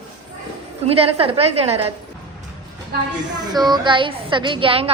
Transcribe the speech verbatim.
तुम्ही त्यांना सरप्राईज देणार आहात. सो गाईज सगळी गँग